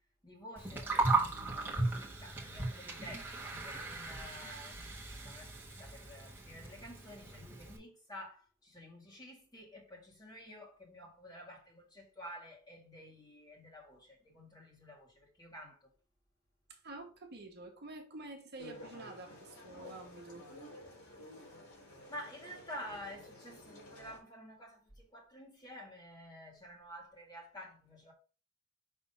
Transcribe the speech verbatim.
di voce delle canzoni, c'è lui che mixa, ci sono i musicisti e poi ci sono io che mi occupo della parte concettuale e, dei, e della voce, dei controlli sulla voce, perché io canto. Ah, ho capito. E come, come ti sei avvicinata a questo ambito? Ma in realtà è successo che volevamo fare una cosa tutti e quattro insieme, c'erano altre realtà di cui faceva